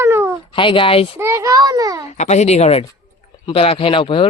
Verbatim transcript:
hi guys દેખાઓ ને આ પછી દેખાડો હું પેલા ખાઈને આવું